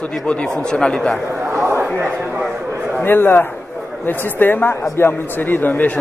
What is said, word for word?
Questo tipo di funzionalità. Nel, nel sistema abbiamo inserito invece